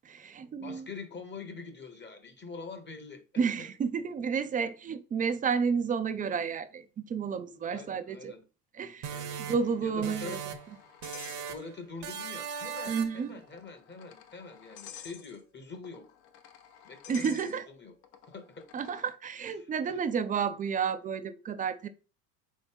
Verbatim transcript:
Askeri konvoy gibi gidiyoruz yani. İki mola var belli. Bir de şey, mesanenizi ona göre ayarlayın. İki molamız var aynen, sadece. Doluluğu ona göre. Tuvalete durdurdun ya. Hemen, hemen, hemen, hemen, hemen yani şey diyor, lüzumu yok. Bekleyin, lüzumu yok. Neden acaba bu ya böyle bu kadar te-